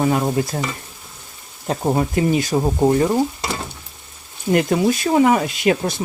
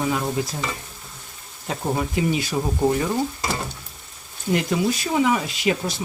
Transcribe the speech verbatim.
Вона робиться такого темнішого кольору. Не тому, що вона ще просмажена.